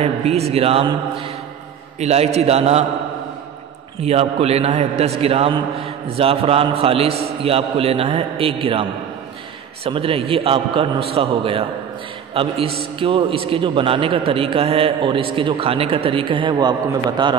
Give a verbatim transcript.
बीस ग्राम इलायची दाना, यह आपको लेना है दस ग्राम ज़ाफ़रान खालिस, यह आपको लेना है एक ग्राम। समझ रहे हैं, ये आपका नुस्खा हो गया। अब इसको इसके जो बनाने का तरीका है और इसके जो खाने का तरीका है वो आपको मैं बता रहा